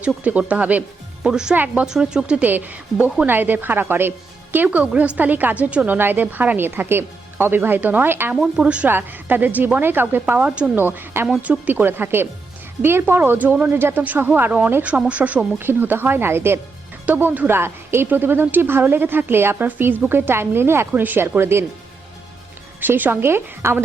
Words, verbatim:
চুক্তি করতে হবে। পুরুষরা এক বছরের চুক্তিতে বহু নারীদের ভাড়া করে। কেউ কেউ গৃহস্থালী কাজের জন্য নারীদের ভাড়া নিয়ে থাকে। অবিবাহিত নয় এমন পুরুষরা তাদের জীবনে কাউকে পাওয়ার জন্য এমন চুক্তি করে থাকে। বিয়ের পরও যৌন নির্যাতন সহ আরো অনেক সমস্যার সম্মুখীন হতে হয় নারীদের। তো বন্ধুরা, এই প্রতিবেদনটি ভালো লেগে থাকলে আপনার ফেসবুকের টাইমলাইনে এখনই শেয়ার করে দিন। সেই সঙ্গে আমাদের